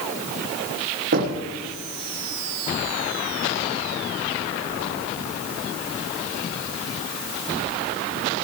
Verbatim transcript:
(no speech)